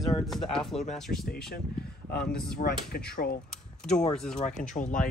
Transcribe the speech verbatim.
This is the aft loadmaster station. Um, this is where I can control doors. This is where I control lighting.